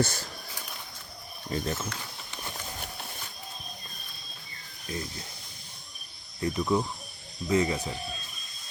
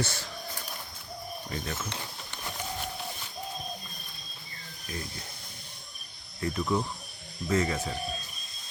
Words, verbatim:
এই দেখো, এই যে এইটুকু বেয়ে গেছে আর কি।